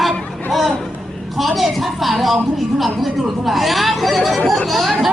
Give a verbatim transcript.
เออขอเดชะฝ่าละอองทุลีทุลังทุเลทุรนทุรายเดี๋ยวเขายังไม่ได้พูดเลย